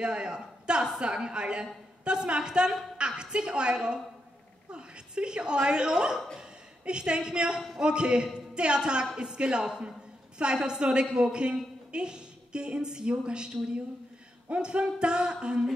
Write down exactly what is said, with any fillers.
Ja, ja, das sagen alle. Das macht dann achtzig Euro. achtzig Euro? Ich denke mir, okay, der Tag ist gelaufen. Five of Nordic Walking. Ich gehe ins Yoga-Studio. Und von da an